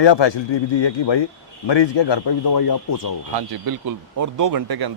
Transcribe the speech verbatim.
यह फैसिलिटी भी दी है कि भाई मरीज के घर पे भी दवाई आप पहुंचाओ। हाँ जी बिल्कुल, और दो घंटे के अंदर